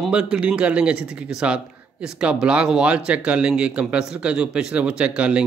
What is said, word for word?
Number clean कर लेंगे अच्छी तरीके के साथ। इसका ब्लॉक वाल चेक कर लेंगे, कंप्रेसर का जो प्रेशर है वो चेक कर लेंगे।